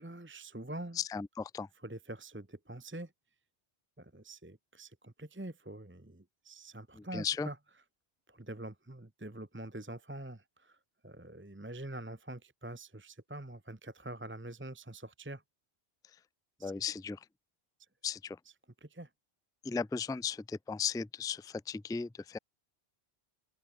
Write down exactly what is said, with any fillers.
plage, souvent, C'est important. faut les faire se dépenser, heu, c'est c'est compliqué, il faut i c'est important en Bien tout sûr. cas pour le développement développement des enfants. Heu, imagine un enfant qui passe, je sais pas moi, vingt-quatre heures à la maison sans sortir. Bah, oui, C'est c'est dur, c'est c'est dur. c'est compliqué. Il a besoin de se dépenser, de se fatiguer, de faire